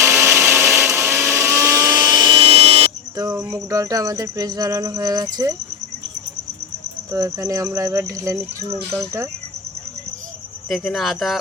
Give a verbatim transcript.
তো মুগ ডালটা আমাদের পেস্ট বানানো হয়ে গেছে। তো এখানে আমরা এবার ঢেলে নিচ্ছি মুগ ডালটা। এখানে আদা